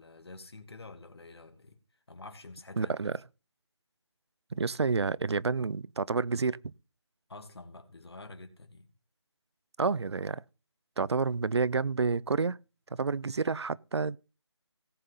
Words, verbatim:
زي الصين كده ولا قليلة ولا ايه؟ انا معرفش مساحتها لا قد ايه. لا يسطا، هي اليابان تعتبر جزيرة. اصلا بقى دي صغيرة جدا يعني. اه هي ده يعني تعتبر اللي هي جنب كوريا، تعتبر جزيرة حتى